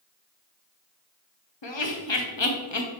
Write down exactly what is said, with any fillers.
(no speech)